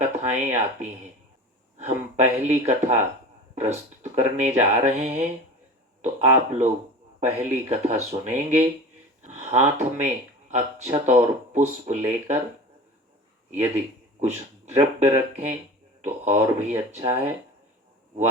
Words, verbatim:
कथाएं आती हैं। हम पहली कथा प्रस्तुत करने जा रहे हैं, तो आप लोग पहली कथा सुनेंगे। हाथ में अक्षत और पुष्प लेकर, यदि कुछ द्रव्य रखें तो और भी अच्छा है।